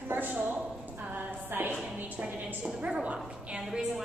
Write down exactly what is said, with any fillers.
commercial uh, site, and we turned it into the Riverwalk. And the reason why